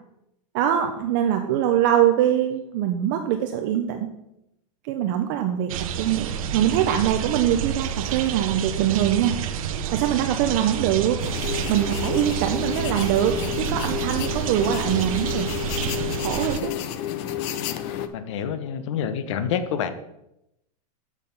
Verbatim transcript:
Đó, nên là cứ lâu lâu cái mình mất đi cái sự yên tĩnh, cái mình hổng có làm việc tập trung được. Mà mình thấy bạn bè của mình nhiều khi ra cà phê là làm việc bình thường nha, tại sao mình ra cà phê mình làm hổng được? Mình phải yên tĩnh mình mới làm được, chứ có âm thanh, có người qua lại mình làm hổng được, khổ thiệt á. Mình hiểu nha, giống như là cái cảm giác của bạn.